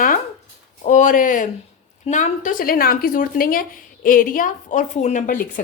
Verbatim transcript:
और नाम तो चले, नाम की ज़रूरत नहीं है, एरिया और फ़ोन नंबर लिख सकते